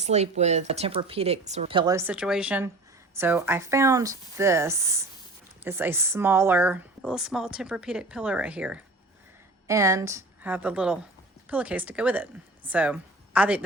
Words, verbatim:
sleep with a Tempur-Pedic sort of pillow situation. So I found this. It's a smaller, a little small Tempur-Pedic pillow right here. And have the little pillowcase to go with it. So I think